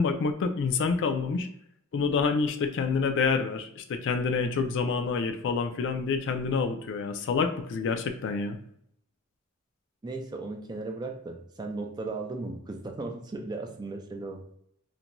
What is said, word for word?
bakmaktan insan kalmamış. Bunu da hani işte kendine değer ver, işte kendine en çok zamanı ayır falan filan diye kendini avutuyor ya. Salak bu kız gerçekten ya. Neyse onu kenara bırak da sen notları aldın mı bu kızdan onu söyle asıl mesele o.